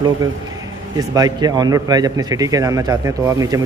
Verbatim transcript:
लोग इस बाइक के ऑन रोड प्राइस अपनी सिटी के जानना चाहते हैं तो आप नीचे